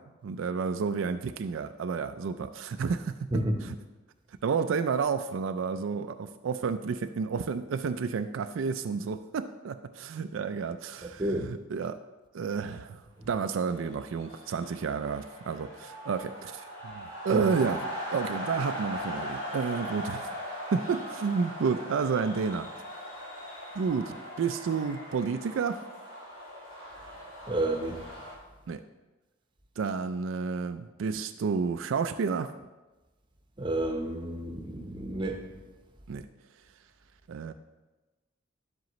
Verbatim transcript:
Und er war so wie ein Wikinger, aber ja, super. Er wollte immer rauchen, aber so auf öffentlichen, in offen, öffentlichen Cafés und so. Ja, egal. Okay. Ja, äh, damals waren wir noch jung, zwanzig Jahre alt. Also, okay. Äh, ja, okay, da hat man noch immer äh, gut. Gut, also ein Däner. Gut, bist du Politiker? Ähm. Nee. Dann äh, bist du Schauspieler? Ähm, nee. Nee. Äh,